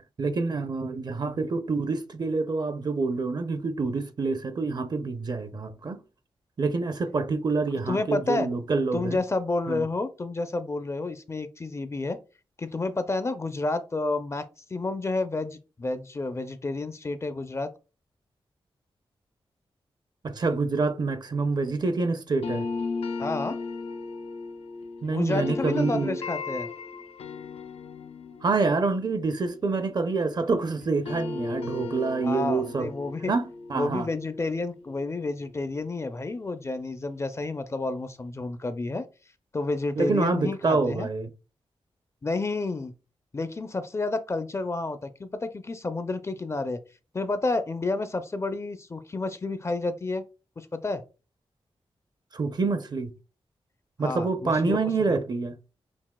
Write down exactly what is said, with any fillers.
लेकिन अ, यहाँ पे तो टूरिस्ट के लिए तो आप जो बोल रहे हो ना, क्योंकि टूरिस्ट प्लेस है तो यहाँ पे बिक जाएगा आपका। लेकिन ऐसे पर्टिकुलर यहाँ तुम्हें के पता जो है, लोकल लोग तुम हैं। जैसा बोल रहे हाँ। हो तुम जैसा बोल रहे हो इसमें एक चीज ये भी है कि तुम्हें पता है ना, गुजरात मैक्सिमम जो है वेज वेज वेजिटेरियन स्टेट है गुजरात। अच्छा, गुजरात मैक्सिमम वेजिटेरियन स्टेट है? हाँ, नहीं, गुजराती मैंने थोड़ी ना कभी। नॉनवेज खाते हैं। हाँ यार, उनकी डिशेस पे मैंने कभी ऐसा तो कुछ देखा नहीं यार, ढोकला ये वो हाँ नहीं, सब। वो भी हाँ हाँ वो भी हाँ। वेजिटेरियन वो भी वेजिटेरियन ही है भाई, वो जैनिज्म जैसा ही मतलब ऑलमोस्ट समझो उनका भी है, तो लेकिन वहाँ वेजिटेरियन ही बिकता खाते होगा हैं। ये। नहीं, लेकिन सबसे ज्यादा कल्चर वहां होता है, क्यों पता है? क्योंकि समुद्र के किनारे है। तुम्हें पता है इंडिया में सबसे बड़ी सूखी मछली भी खाई जाती है, कुछ पता है? सूखी मछली? मतलब वो हाँ, पानी मछलियों में को नहीं सूखा। रहती है?